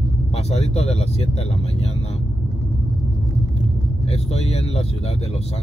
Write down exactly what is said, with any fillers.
pasadito de las siete de la mañana. Estoy en la ciudad de Los Ángeles.